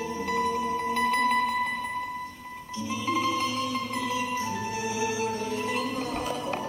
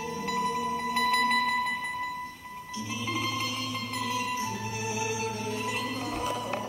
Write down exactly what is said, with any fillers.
(no speech)